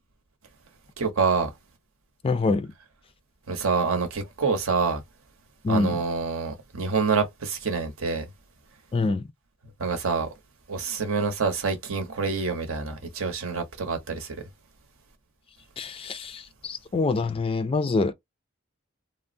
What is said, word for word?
今日か、はいはい。俺さ、あの結構さ、あうん。のー日本のラップ好きなんやて、うん。なんかさ、おすすめのさ、最近これいいよみたいな、一押しのラップとかあったりする？そうだね。まず、